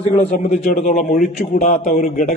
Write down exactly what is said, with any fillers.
കളെ സംബന്ധിച്ചിടത്തോളം ഒഴിച്ചുകൂടാത്ത ഒരു ഘടകം